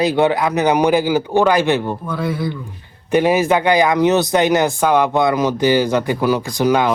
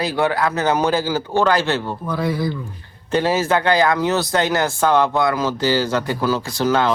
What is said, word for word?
এই ঘর আপনারা মরে গেলে ওরাই পাইব, ওরাই পাইব। তাহলে এই জায়গায় আমিও চাই না চাওয়া পাওয়ার মধ্যে যাতে কোনো কিছু না